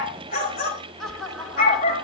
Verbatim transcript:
(no speech)